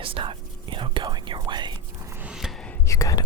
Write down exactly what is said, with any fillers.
is not, you know, going your way, you kind of